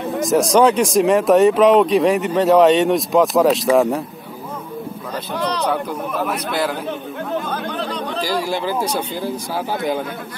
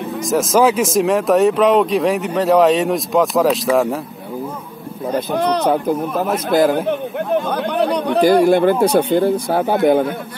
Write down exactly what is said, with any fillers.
Isso é só aquecimento aí para o que vem de melhor aí no esporte florestano, né? Florestano futsal, todo mundo tá na espera, né? E, ter, e lembrando que terça-feira sai a tabela, né?